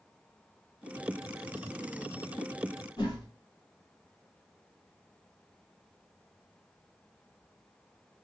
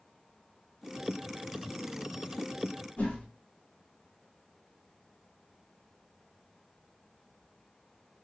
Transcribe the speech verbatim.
(no speech)